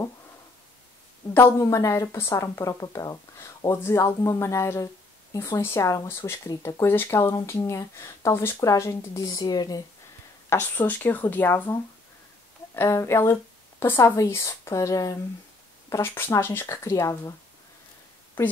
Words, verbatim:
de alguma maneira passaram para o papel, ou de alguma maneira influenciaram a sua escrita, coisas que ela não tinha talvez coragem de dizer às pessoas que a rodeavam. Ela passava isso para, para as personagens que criava.